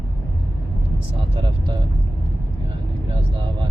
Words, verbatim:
Sağ tarafta yani biraz daha var.